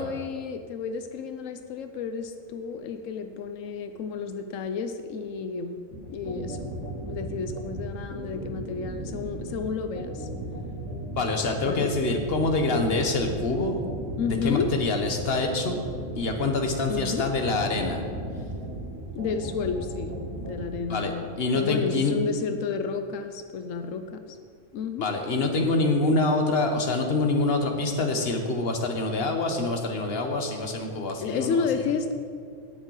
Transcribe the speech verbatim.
Hoy te voy describiendo la historia, pero eres tú el que le pone como los detalles y, y eso, decides cómo es de grande, de qué material, según, según lo veas. Vale, o sea, tengo que decidir cómo de grande es el cubo, uh-huh. de qué material está hecho y a cuánta distancia uh-huh. está de la arena. Del suelo, sí, de la arena. Vale, y no tengo... Bueno, si es un desierto de rocas, pues las rocas. Uh-huh. Vale, y no tengo ninguna otra, o sea, no tengo ninguna otra pista de si el cubo va a estar lleno de agua, si no va a estar lleno de agua, si va a ser un cubo vacío. Eso lo decides